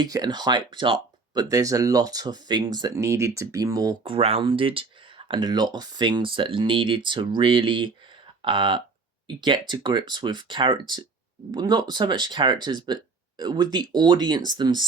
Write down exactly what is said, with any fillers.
and hyped up, but there's a lot of things that needed to be more grounded and a lot of things that needed to really uh, get to grips with character, well, not so much characters, but with the audience themselves.